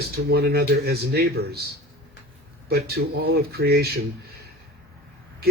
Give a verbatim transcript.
to one another as neighbors, but to all of creation.